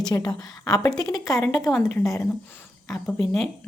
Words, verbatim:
ചേട്ടാ. അപ്പോഴത്തേക്കിന് കറണ്ടൊക്കെ വന്നിട്ടുണ്ടായിരുന്നു. അപ്പോൾ പിന്നെ